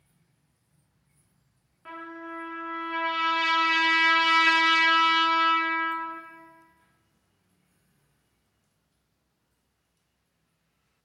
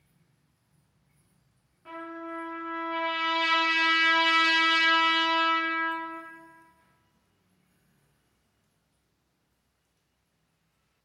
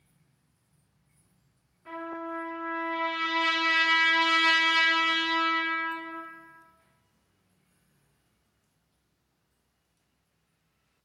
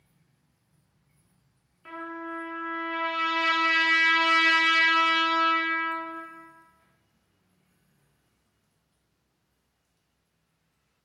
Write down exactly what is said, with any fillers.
(no speech)